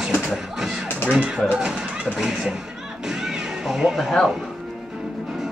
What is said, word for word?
simply. Just room for, for beating. Oh, what the hell?